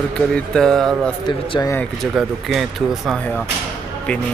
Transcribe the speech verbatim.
करी तो रास्ते में आए एक जगह रुके, इतों अस आया पिनी